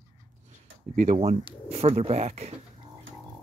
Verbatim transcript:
It'd be the one further back.